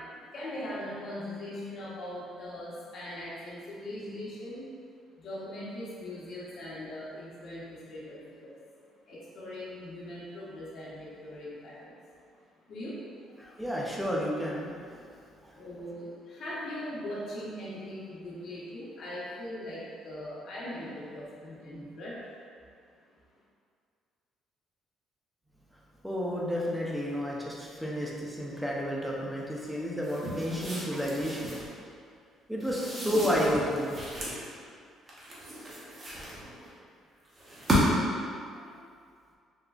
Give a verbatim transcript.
Can we have a conversation about the span accent civilization, documentaries, museums, and uh, influent historical figures, exploring human progress and enduring values? Do you? Yeah, sure, you can. So, have been watching anything good lately? I feel like uh, I'm in a bit of content rut. Oh, definitely. You know, I just finished this incredible documentary series about ancient civilization. It was so eye-opening.